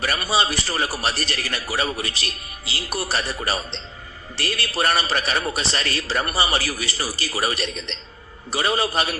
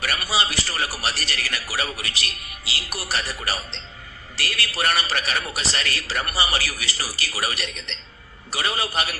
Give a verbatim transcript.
బ్రహ్మ విష్ణువులకు మధ్య జరిగిన గొడవ గురించి ఇంకో కథ కూడా ఉంది. దేవి పురాణం ప్రకారం ఒకసారి బ్రహ్మ మరియు విష్ణువుకి గొడవ జరిగింది. గొడవలో భాగంగా